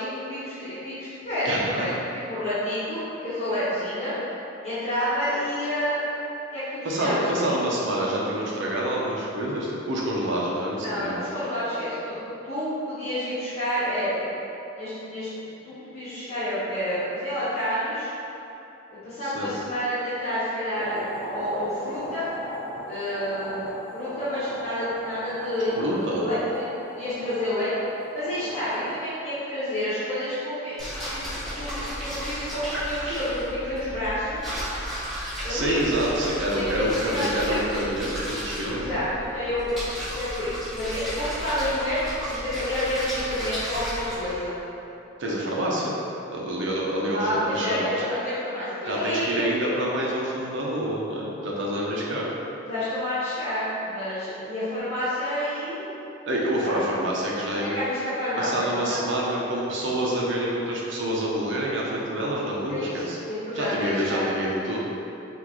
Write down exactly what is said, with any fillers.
picos picos de pedra, aquilo era tipo um ratito, que eu sou lerdezinha, entrava e, hum, o que é que tu Passado precisavas? passado uma semana já tinham estragado algumas coisas? Tipo, os congelados, não é? No Não, sentido. os congelados esquece, tu tu podias ir buscar, eh, neste neste tu o que tu podias buscar era era os enlatados, eh, passado uma Certo. semana tentares se calhar ou ou fruta, eh, fruta, mas nada nada de Fruta? de leite, podi podias trazer leite, mas aí está, eu também tinha que trazer as coisas porque eu eu vivo com com miúdos, eu tenho que ver os braços, Sim, ali, exato, sim. Era um tenho era um tenho caminho era um basicamente caminhante consistente. exato, então eu eu por isso faria como estava inverno, se calhar era independente ou alguma coisa. Tens a farmácia, ali ali ali onde Ah, já pois é, já tens também a farmácia, pois já tens que ir aí ainda para mais um chute na bola, não é? Já estás a arriscar. já estou a arriscar, mas e a farmácia aí, Ei, ou a epá, farmácia é que já não é quero escapar nada, passada uma não é? semana com pessoas a verem outras pessoas a morrerem à frente delas na É rua, isso, esquece. e Já tinha ido já exato. tinha ido tudo.